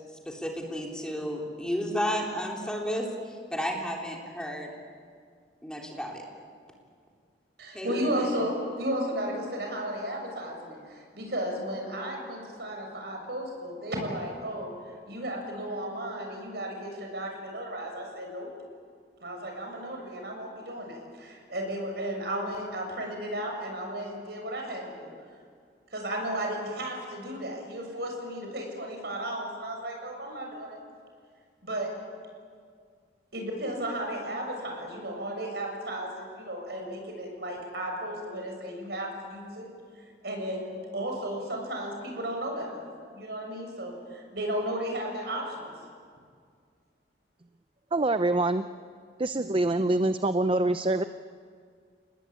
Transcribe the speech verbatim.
specifically to use that um, service, but I haven't heard much about it. Okay. Well, you also you also got to consider how they advertising it, because when I went to sign up for iPostal, they were like, "Oh, you have to go online and you got to get your document notarized." I said, "Nope." I was like, "I'm a notary and I won't be doing that." And they were, and I went, I printed it out and I went and did what I had to do, because I know I didn't have to do that. You're forcing me to pay twenty-five dollars, and I was like, "Nope, I'm not doing it." But it depends on how they advertise. You know, are they advertising, you know, and making it like iPostal where they say you have to use it, and then also sometimes people don't know better. You know what I mean? So they don't know they have their options. Hello, everyone. This is Leland, Leland's Mobile Notary Service.